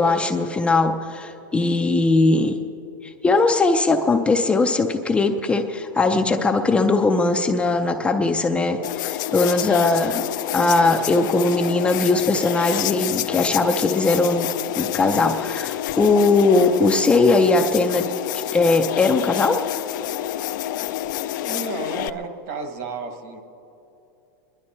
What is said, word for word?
eu acho, no final. E eu não sei se aconteceu, se eu que criei, porque a gente acaba criando romance na, na cabeça, né? Pelo menos a, a, eu, como menina, vi os personagens que achava que eles eram um casal. O, o Seiya e a Athena é, eram um casal? Não, não era um casal, assim.